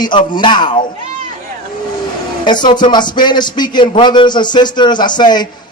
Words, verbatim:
of now. And so to my Spanish speaking brothers and sisters, I say,